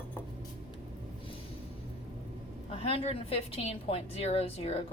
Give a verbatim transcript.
one hundred fifteen point zero zero grams.